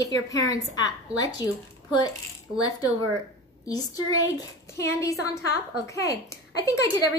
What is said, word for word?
If your parents let you put leftover Easter egg candies on top, okay. I think I did everything.